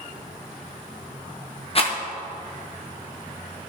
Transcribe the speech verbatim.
(no speech)